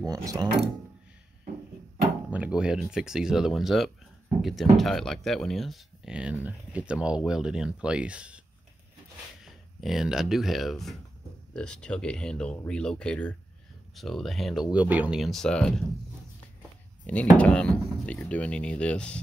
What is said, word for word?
once on. I'm going to go ahead and fix these other ones up, get them tight like that one is, and get them all welded in place. And I do have this tailgate handle relocator, so the handle will be on the inside. And anytime that you're doing any of this,